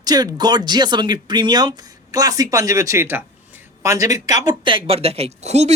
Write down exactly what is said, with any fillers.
Gorgeous এবং premium classic panjabi হচ্ছে এটা। পাঞ্জাবির কাপড়টা একবার দেখাই, খুবই